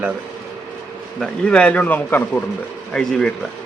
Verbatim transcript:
അല്ലാതെ ഈ വാല്യൂ നമുക്ക് കണക്ക് കൂട്ടുന്നുണ്ട് ഐ ജി ബി മീറ്റർ